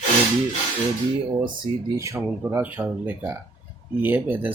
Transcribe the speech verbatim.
A B O C D সমান্তরাল সরলরেখা E F এদের